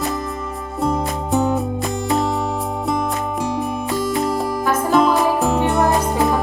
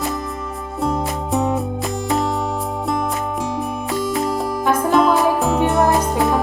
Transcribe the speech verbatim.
আসসালামু